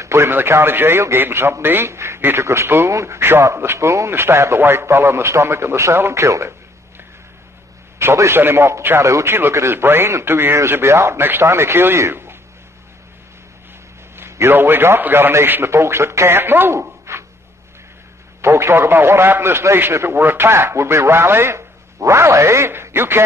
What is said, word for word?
Put him in the county jail, gave him something to eat. He took a spoon, sharpened the spoon, stabbed the white fellow in the stomach in the cell and killed him. So they sent him off to Chattahoochee, look at his brain, in two years he'll be out. Next time he'll kill you. You know what we got? We got a nation of folks that can't move. Folks talk about what happened to this nation if it were attacked. Would we rally? Rally? You can't.